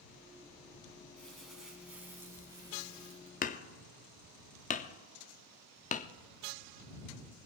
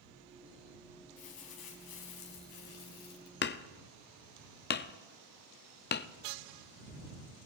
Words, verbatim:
(no speech)